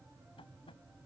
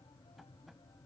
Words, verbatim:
(no speech)